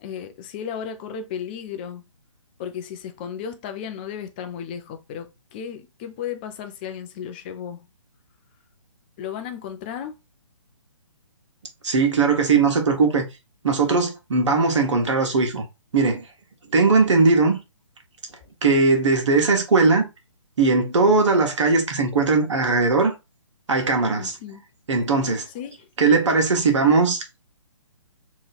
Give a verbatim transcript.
eh, si él ahora corre peligro, porque si se escondió está bien, no debe estar muy lejos, pero ¿qué, qué puede pasar si alguien se lo llevó? ¿Lo van a encontrar? Sí, claro que sí, no se preocupe. Nosotros vamos a encontrar a su hijo. Mire, tengo entendido que desde esa escuela y en todas las calles que se encuentran alrededor hay cámaras. Entonces, ¿sí? ¿Qué le parece si vamos